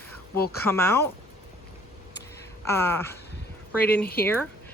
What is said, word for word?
will come out uh, right in here.